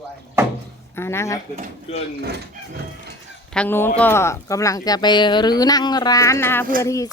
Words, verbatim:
อ่านะคะทางนู้นก็กำลังจะไปรื้อนั่งร้านนะคะเพื่อที่